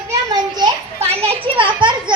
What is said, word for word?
म्हणजे पाण्याची वापर